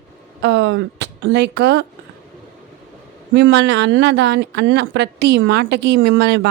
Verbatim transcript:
like మిమ్మల్ని అన్నదాని అన్న ప్రతి మాటకి మిమ్మల్ని